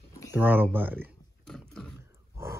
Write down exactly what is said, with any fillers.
throttle body.